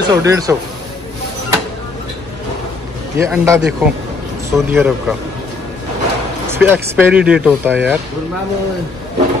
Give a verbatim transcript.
सौ डेढ़ सौ। ये अंडा देखो सऊदी अरब का, इस पे एक्सपायरी डेट होता है यार।